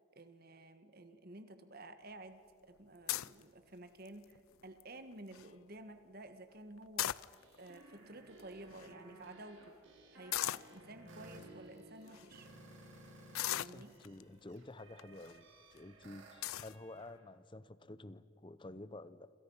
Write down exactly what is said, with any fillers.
ان ان, إن انت تبقى قاعد في مكان قلقان من اللي قدامك ده، اذا كان هو فطرته طيبه يعني في عداوته هيبقى انسان كويس ولا انسان وحش. انت انت قلتي حاجه حلوه قوي، انت قلتي هل هو قاعد مع انسان فطرته طيبه او لا.